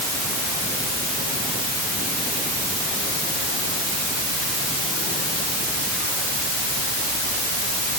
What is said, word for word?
(no speech)